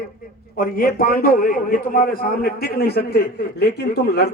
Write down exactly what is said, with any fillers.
और ये पांडव है, ये तुम्हारे सामने टिक नहीं सकते, लेकिन तुम लड़